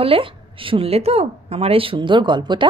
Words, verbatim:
তাহলে শুনলে তো আমার এই সুন্দর গল্পটা?